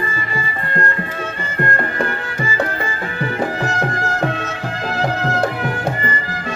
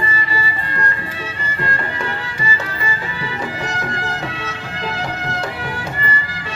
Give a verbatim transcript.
(no speech)